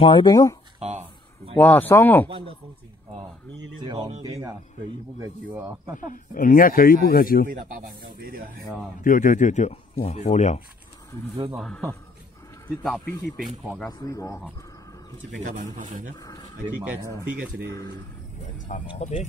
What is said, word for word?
哇，呢邊咯。啊。哇，爽哦。灣的風景。哦。這行景啊，可以不可求啊。人家可以不可求。啊。對對對對，哇，好了。真真哦。你搭比起邊看個水果哈。這邊較慢發生呢。呢個呢個一個。